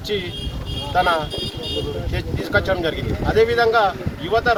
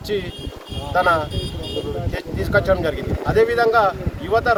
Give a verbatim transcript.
తన తీసుకొచ్చడం జరిగింది. అదేవిధంగా యువత